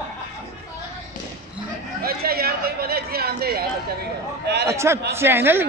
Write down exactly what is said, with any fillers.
अच्छा यार कोई बोले यार अच्छा चैनल